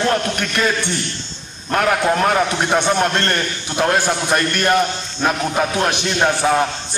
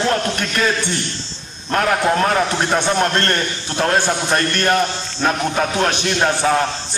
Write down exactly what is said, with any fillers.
Kwa tukiketi mara kwa mara tukitazama vile tutaweza kusaidia na kutatua shida za